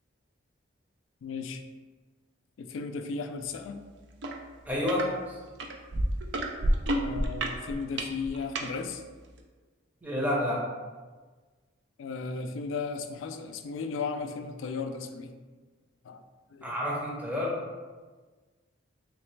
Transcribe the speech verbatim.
ماشي. الفيلم ده فيه أحمد السقا؟ ايوه. آه، الفيلم ده فيه أحمد عز؟ إيه، لا لا. آه، الفيلم ده اسمه حسن، اسمه إيه اللي هو عمل فيلم الطيار ده اسمه إيه؟ عمل فيلم طيار.